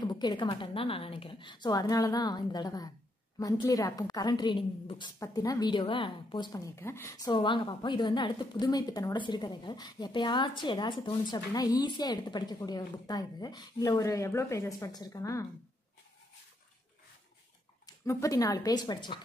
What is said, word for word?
Book எடுக்க மாட்டேன்னு தான் நான் நினைக்கிறேன். ஸோ அதனால தான் இந்த தடவை மந்த்லி ரேப்பும் கரண்ட் ரீடிங் புக்ஸ் பற்றின வீடியோவை போஸ்ட் பண்ணியிருக்கேன். ஸோ வாங்க பார்ப்போம். இது வந்து அடுத்து புதுமை பித்தனோட சிறுகதைகள். எப்போயாச்சும் ஏதாச்சும் தோணுச்சு அப்படின்னா ஈஸியாக எடுத்து படிக்கக்கூடிய ஒரு புக் தான் இது. இதில் ஒரு எவ்வளோ பேஜஸ் படிச்சிருக்கேன்னா முப்பத்தி நாலு பேஜ் படிச்சிருக்கேன்.